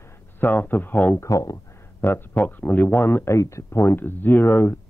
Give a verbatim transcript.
south of Hong Kong. That's approximately one eight point zero